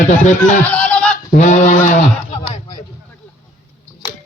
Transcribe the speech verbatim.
प्रयत्न वा वा वा